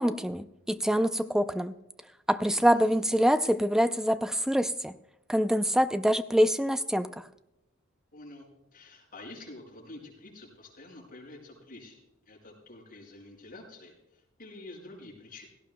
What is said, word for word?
тонкими и тянутся к окнам, а при слабой вентиляции появляется запах сырости, конденсат и даже плесень на стенках. Понял. А если вот в одной теплице постоянно появляется плесень, это только из-за вентиляции или есть другие причины?